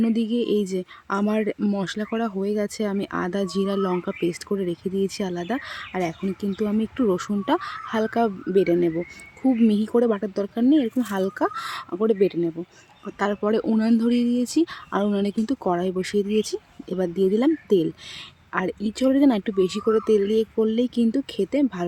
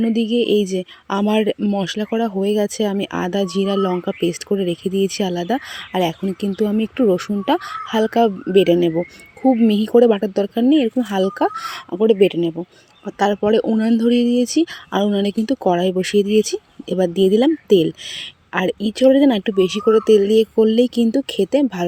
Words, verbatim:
অন্যদিকে এই যে আমার মশলা করা হয়ে গেছে, আমি আদা জিরা লঙ্কা পেস্ট করে রেখে দিয়েছি আলাদা। আর এখন কিন্তু আমি একটু রসুনটা হালকা বেটে নেব, খুব মিহি করে বাটার দরকার নেই, এরকম হালকা করে বেটে নেব। তারপরে উনান ধরিয়ে দিয়েছি, আর উনানে কিন্তু কড়াই বসিয়ে দিয়েছি। এবার দিয়ে দিলাম তেল, আর ইঁচড়ে না একটু বেশি করে তেল দিয়ে করলেই কিন্তু খেতে ভালো।